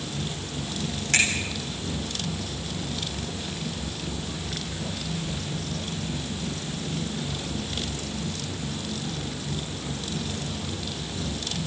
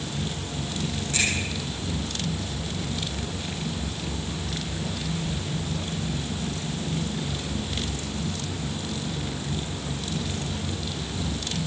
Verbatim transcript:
(no speech)